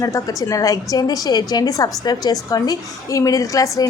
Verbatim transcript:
ఒక చిన్న లైక్ చేయండి, షేర్ చేయండి, సబ్స్క్రైబ్ చేసుకోండి. ఈ మిడిల్ క్లాస్